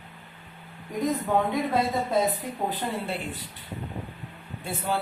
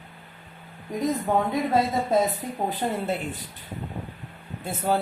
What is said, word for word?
It is bounded by the Pacific Ocean in the east. This one